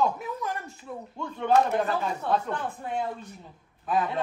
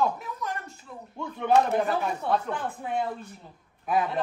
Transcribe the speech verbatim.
Mi umwana mshilo. Ushilo balo bela kazi. Sasa na ya original.